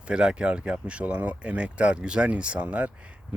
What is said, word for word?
fedakarlık yapmış olan o emektar, güzel insanlar